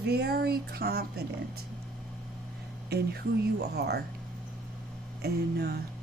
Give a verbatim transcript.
very confident in who you are, and uh,